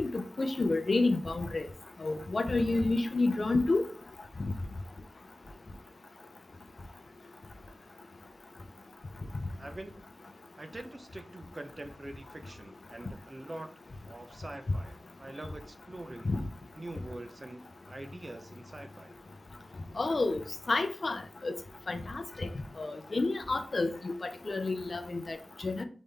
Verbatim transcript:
To push your reading boundaries, uh, what are you usually drawn to? I will I tend to stick to contemporary fiction and a lot of sci-fi. I love exploring new worlds and ideas in sci-fi. Oh, sci-fi! It's fantastic. Uh, any authors you particularly love in that genre?